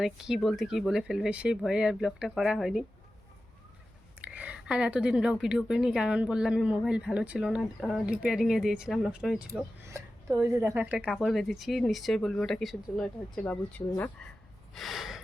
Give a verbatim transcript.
মানে কী বলতে কী বলে ফেলবে সেই ভয়ে আর ব্লগটা করা হয়নি। আর এতদিন ব্লগ ভিডিও করিনি কারণ বললাম আমি মোবাইল ভালো ছিল না, রিপেয়ারিংয়ে দিয়েছিলাম, নষ্ট হয়েছিল। তো ওই যে দেখো একটা কাপড় বেঁধেছি, নিশ্চয়ই বলবো ওটা কিসের জন্য, এটা হচ্ছে বাবুর চুল না।